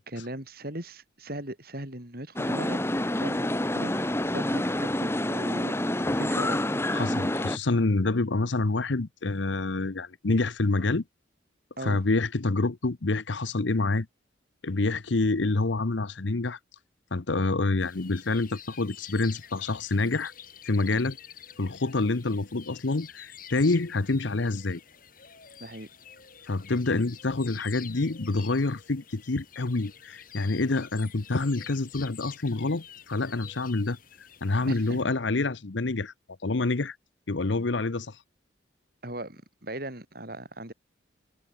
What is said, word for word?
كلام سلس، سهل سهل انه يدخل حصل، خصوصا ان ده بيبقى مثلا واحد آه يعني نجح في المجال، اه. فبيحكي تجربته، بيحكي حصل ايه معاه، بيحكي اللي هو عمله عشان ينجح. فانت آه، آه، يعني بالفعل انت بتاخد اكسبيرينس بتاع شخص ناجح في مجالك، في الخطة اللي انت المفروض اصلا تايه هتمشي عليها ازاي. ده حقيقي. فبتبدأ ان انت تاخد الحاجات دي بتغير فيك كتير قوي. يعني ايه ده، انا كنت هعمل كذا طلع ده اصلا غلط، فلا انا مش هعمل ده، انا هعمل اللي هو قال عليه عشان ده نجح، وطالما نجح يبقى اللي هو بيقول عليه ده صح. هو بعيدا على عن